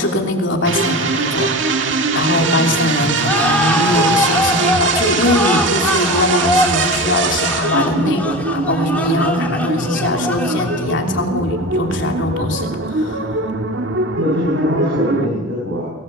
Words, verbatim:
就跟那个巴基斯坦人做，然后巴基斯坦人可能有一些就因为就是他们是需要写海外的内容啊，包括什么银行卡啊、个人信息啊、税务监底啊、仓库邮址啊这种东西。